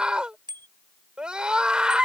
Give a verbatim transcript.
(no speech)